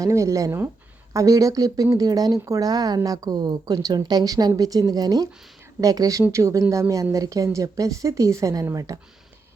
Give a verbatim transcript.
అని వెళ్ళాను. ఆ వీడియో క్లిప్పింగ్ తీయడానికి కూడా నాకు కొంచెం టెన్షన్ అనిపించింది, కానీ డెకరేషన్ చూపిందాం మీ అందరికీ అని చెప్పేసి తీసాను అనమాట.